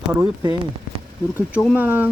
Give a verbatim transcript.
바로 옆에 이렇게 조그만한